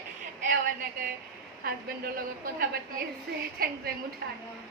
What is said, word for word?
এও এনেকৈ হাজবেণ্ডৰ লগত কথা পাতি আছে ঠেং চেং উঠাই